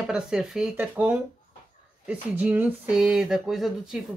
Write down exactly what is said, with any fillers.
para ser feita com tecidinho em seda, coisa do tipo